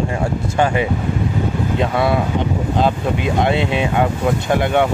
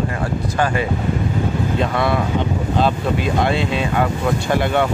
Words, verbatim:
है, अच्छा है। यहाँ आप, आप कभी आए हैं, आपको अच्छा लगा हो